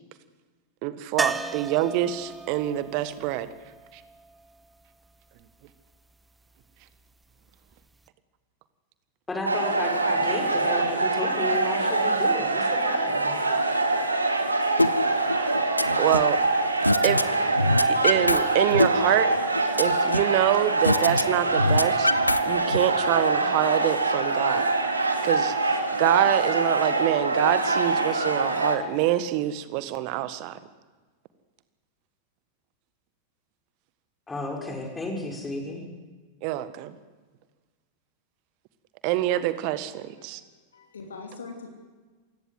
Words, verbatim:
and flock, the youngest and the best bred. But I thought if I, I gave to him, he told me I should be doing it. Well, if in in your heart, if you know that that's not the best, you can't try and hide it from God. Because God is not like man. God sees what's in your heart. Man sees what's on the outside. Oh, okay. Thank you, sweetie. You're welcome. Any other questions? If I start to